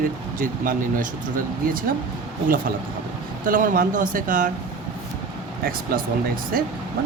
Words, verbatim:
যে মান নির্ণয়ের সূত্রটা দিয়েছিলাম ওগুলো ফালাতে হবে। তাহলে আমার মান দেওয়া আছে কার, এক্স প্লাস ওয়ান বাই এক্সের মান